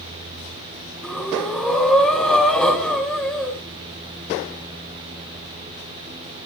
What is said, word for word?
(no speech)